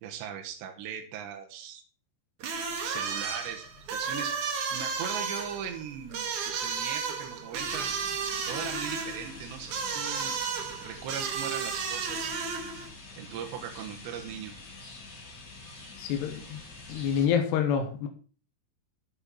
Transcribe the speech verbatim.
ya sabes, tabletas, celulares, aplicaciones. Y me acuerdo yo en, pues en mi época, en los noventas, todo era muy diferente. No sé si tú recuerdas cómo eran las cosas en tu época cuando tú eras niño. Sí, mi niñez fue en los